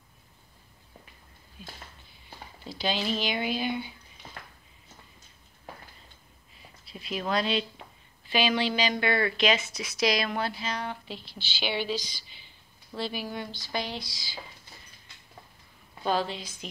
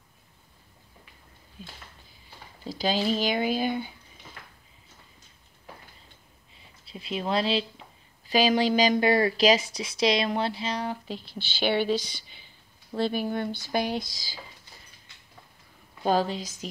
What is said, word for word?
The dining area. So if you wanted family member or guest to stay in one house, they can share this living room space. While there's these